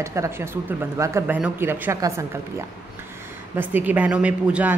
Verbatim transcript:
का रक्षा सूत्र बंधवाकर बहनों की रक्षा का संकल्प लिया। बस्ती की बहनों में पूजा